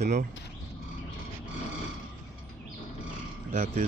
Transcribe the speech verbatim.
you know. That is